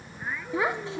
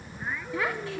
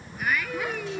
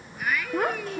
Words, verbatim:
Hi.